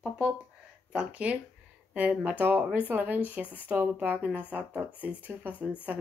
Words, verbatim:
pop up. Thank you. Um, my daughter is living. She has a Stormberg and has had that since two thousand seven.